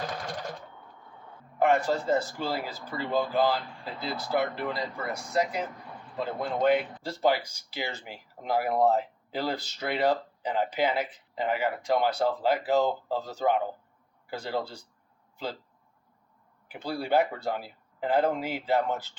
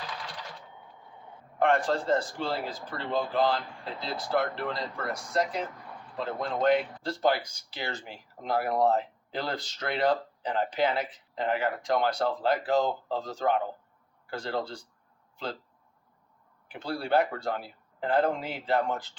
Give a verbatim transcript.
Alright, so I think that squealing is pretty well gone. It did start doing it for a second, but it went away. This bike scares me, I'm not gonna lie. It lifts straight up and I panic and I gotta tell myself, let go of the throttle, because it'll just flip completely backwards on you. And I don't need that much